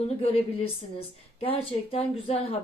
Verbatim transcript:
görebilirsiniz. Gerçekten güzel haber.